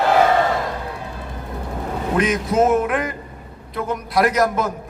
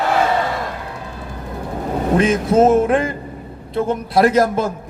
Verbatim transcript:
우리 구호를 조금 다르게 한번